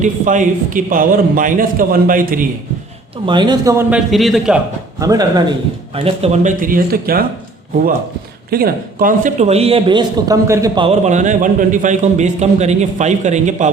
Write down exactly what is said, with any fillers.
Five की power minus का one by three है, तो माइनस का वन बाई थ्री है तो क्या, हमें डरना नहीं है, माइनस का वन बाई थ्री है तो क्या हुआ, ठीक है ना। कॉन्सेप्ट वही है, बेस को कम करके पावर बढ़ाना है। वन ट्वेंटी फाइव को हम बेस कम करेंगे, फाइव करेंगे, पावर